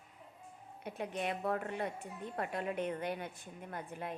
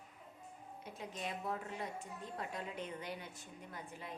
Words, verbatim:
ఇట్లా గ్యాప్ బార్డర్లో వచ్చింది, పటోలా డిజైన్ వచ్చింది మధ్యలో.